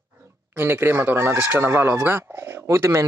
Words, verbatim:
Είναι κρίμα τώρα να τις ξαναβάλω αυγά, ούτε με